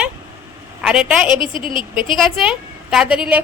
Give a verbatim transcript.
আর এটা এবিসিডি লিখবে, ঠিক আছে? তাড়াতাড়ি